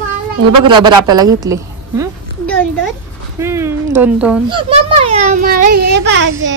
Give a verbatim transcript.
हे बघ रबर आपल्याला घेतले दोन दोन दोन दोन मला हे पाहिजे.